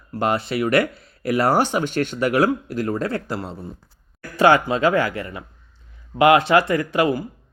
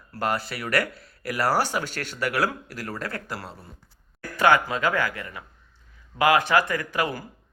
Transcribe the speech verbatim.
ഭാഷയുടെ എല്ലാ സവിശേഷതകളും ഇതിലൂടെ വ്യക്തമാകുന്നു. ചരിത്രാത്മക വ്യാകരണം. ഭാഷാ ചരിത്രവും